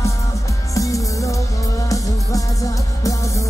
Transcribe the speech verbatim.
See you local, lots of